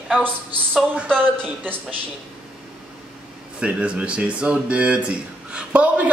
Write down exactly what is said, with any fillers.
else so dirty, this machine. Say this machine so dirty. But we